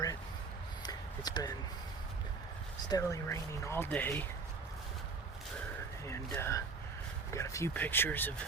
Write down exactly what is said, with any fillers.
It's been steadily raining all day, and uh, got a few pictures of